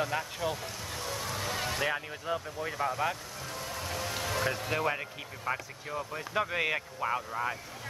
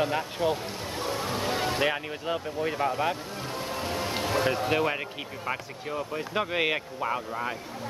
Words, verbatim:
Natural. Leanne was a little bit worried about a bag because nowhere to keep your bag secure, but it's not really like a wild ride.